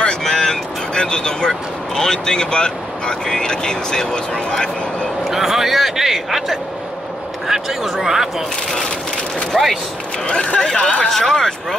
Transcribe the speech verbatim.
work, man. Androids don't work. The only thing about okay, I can't even say what's wrong with iPhone though. Uh huh. Yeah. Hey, I tell I tell you what's wrong with iPhone. Uh, the price. They overcharge, bro.